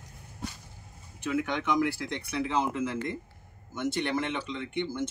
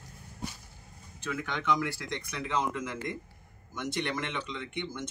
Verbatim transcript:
చూడండి colour combination అయితే ఎక్సలెంట్గా ఉంటుందండి. మంచి లెమన్ ఎల్లో కలర్కి మంచి